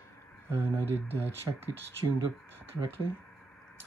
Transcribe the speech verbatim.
and I did uh, check it's tuned up correctly.